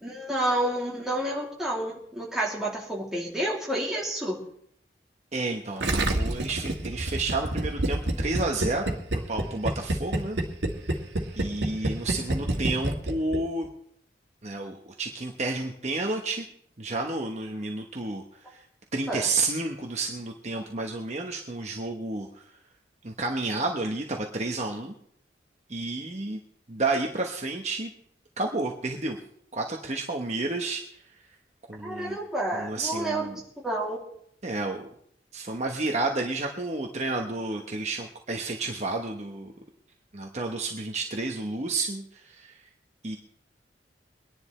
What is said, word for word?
Não, não lembro não. No caso, o Botafogo perdeu, foi isso? É, então, eles, eles fecharam o primeiro tempo três a zero pro, pro Botafogo, né? E no segundo tempo, né, o, o Tiquinho perde um pênalti, já no, no minuto trinta e cinco do segundo tempo, mais ou menos, com o jogo encaminhado ali, tava três a um. E daí pra frente, acabou, perdeu. quatro a três Palmeiras. Com, Caramba, com, assim, não lembro disso não. É, foi uma virada ali já com o treinador que eles tinham efetivado, do, né, o treinador sub vinte e três, o Lúcio. E